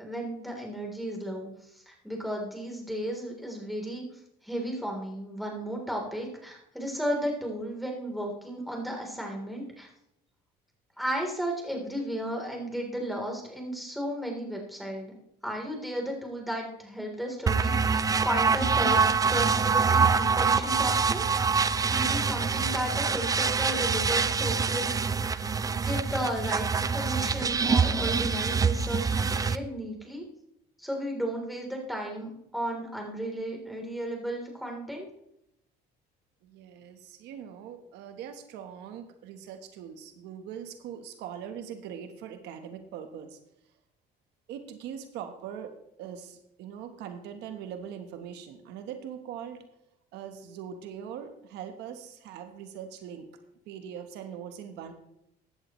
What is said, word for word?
when the energy is low, because these days is very heavy for me. One more topic, research the tool when working on the assignment. I search everywhere and get the lost in so many websites. Are you there the tool that help the student find the trust, trustworthy information faster? Using something that the filters are delivered so quickly, give the right information or organize research material neatly so we don't waste the time on unreliable content. Yes, you know, uh, they are strong research tools. Google Scho- Scholar is a great for academic purpose. It gives proper, uh, s- you know, content and reliable information. Another tool called uh, Zoteor help us have research link, P D Fs and notes in one.